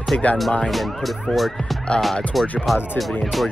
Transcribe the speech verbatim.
take that in mind and put it forward uh, towards your positivity and towards